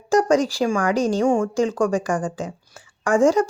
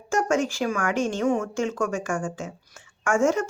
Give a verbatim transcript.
ರಕ್ತ ಪರೀಕ್ಷೆ ಮಾಡಿ ನೀವು ತಿಳ್ಕೊಬೇಕಾಗತ್ತೆ. ಅದರ